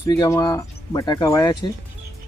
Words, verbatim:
વીઘામાં બટાકા વાયા છે।